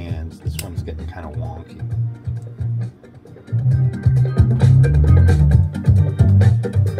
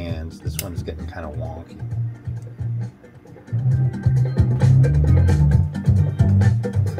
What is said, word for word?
And this one's getting kind of wonky.